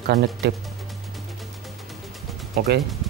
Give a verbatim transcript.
connect tape. Oke. Okay.